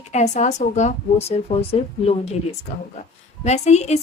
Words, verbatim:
एहसास होगा वो सिर्फ और सिर्फ लोनलीनेस का होगा। वैसे ही इस